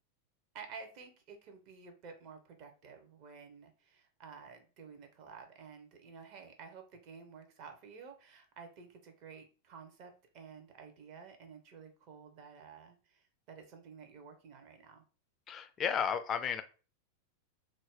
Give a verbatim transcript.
I, I think it can be a bit more productive when uh, doing the collab. And, you know, hey, I hope the game works out for you. I think it's a great concept and idea, and it's really cool that uh, that it's something that you're working on right now. Yeah, I, I mean,